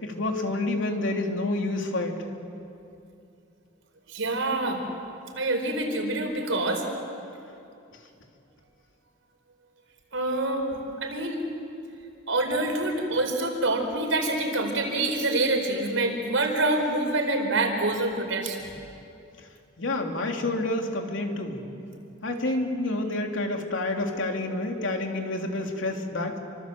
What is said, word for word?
It works only when there is no use for it. Yeah, I agree with you, you know, because um, I mean, adulthood also taught me that sitting comfortably is a rare achievement. One wrong movement and back goes unprotected. Yeah, my shoulders complain too. I think you know they are kind of tired of carrying carrying invisible stress back.